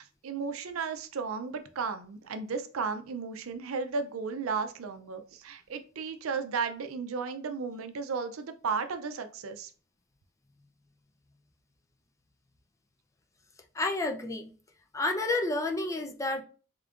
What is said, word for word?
Emotion are strong but calm, and this calm emotion help the goal last longer. It teaches us that the enjoying the moment is also the part of the success. I agree. Another learning is that